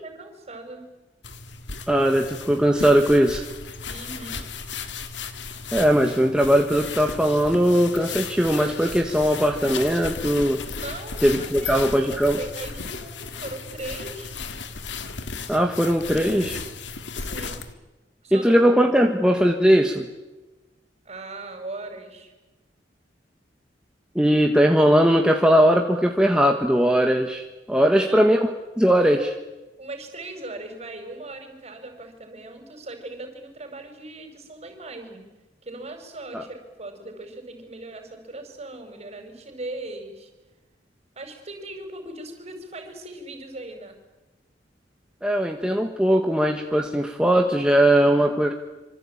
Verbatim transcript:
Tô cansada. Ah, daí tu ficou cansada com isso? Uhum. É, mas foi um trabalho, pelo que tu tava falando, cansativo. Mas foi que só um apartamento, teve que trocar roupa de cama. Ah, foram três? E tu levou quanto tempo pra fazer isso? Ah, horas. E tá enrolando, não quer falar hora porque foi rápido, horas. Horas pra mim é muitas horas. Umas três horas, vai. Uma hora em cada apartamento, só que ainda tem o trabalho de edição da imagem. Que não é só tirar foto, depois tu tem que melhorar a saturação, melhorar a nitidez. Acho que tu entende um pouco disso porque tu faz esses vídeos aí, né? É, eu entendo um pouco, mas tipo assim, foto já é uma coisa